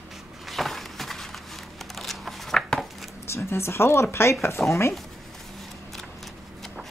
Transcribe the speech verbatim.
So there's a whole lot of paper for me.